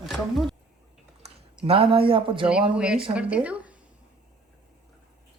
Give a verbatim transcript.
ના ના એ આપણે જવાનું નહીં સન્ડે.